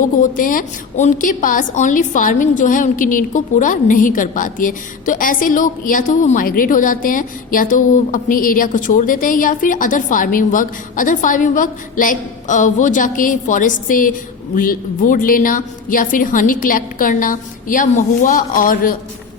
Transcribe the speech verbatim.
लोग होते हैं उनके पास ओनली फार्मिंग जो है उनकी नीड को पूरा नहीं कर पाती है। तो ऐसे लोग या तो वो माइग्रेट हो जाते हैं या तो वो अपने एरिया को छोड़ देते हैं या फिर other farming work other farming work like वो जाके फॉरेस्ट से वुड लेना या फिर हनी कलेक्ट करना या महुआ और